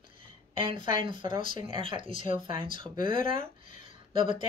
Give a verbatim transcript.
En fijne verrassing, er gaat iets heel fijns gebeuren. Dat betekent